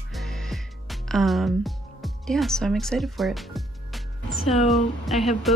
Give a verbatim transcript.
Um, yeah, so I'm excited for it. So I have both